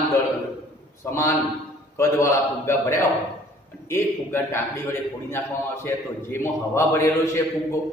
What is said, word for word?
સમાન કદવાળા ફુગ્ગા ભર્યા હોય એ ફુગ્ગા ટાંકડી વડે ફોડી નાખવામાં આવશે તો જેમાં હવા ભરેલો છે ફુગ્ગો